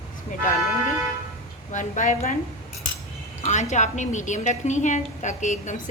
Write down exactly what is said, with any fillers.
इसमें डालूँगी one by one. आंच आपने मीडियम रखनी है ताकि एकदम से